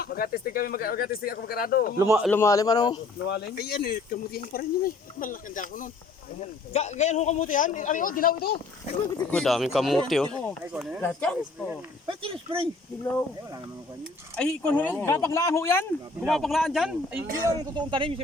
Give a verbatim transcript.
Mag-testing kami, mag-testing ako magkarado. Luma, lumalim ano? Lumalim? Ay yan eh, kamutihan pa rin yun eh. Malaking dako nun. Ga Ganyan ho kamutihan? Ay o, dilaw ito. Ay, daming kamuti oh. Lahat yan? Ba't yung spray? Dilaw. Ay, ikon ho yan. Gapaklaan ho yan. Gumapaklaan dyan. Ay, yun ang totoong tanim.